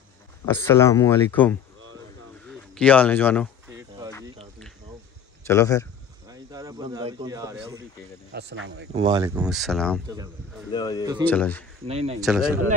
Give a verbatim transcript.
अस्सलामु अलैकुम, की हाल ने जवानों? चलो फिर। वालेकुम अस्सलाम। चलो जी, चलो चलो।